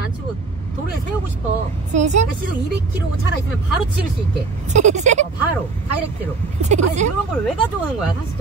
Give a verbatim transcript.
안 치고 도로에 세우고 싶어. 진심? 그러니까 시속 이백 킬로미터 차가 있으면 바로 치울 수 있게. 진심? 어, 바로 다이렉트로. 진심? 아니, 그런 걸 왜 가져오는 거야 사실.